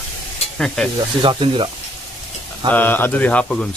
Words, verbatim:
Sisa tundira. Uh, adu di hapagum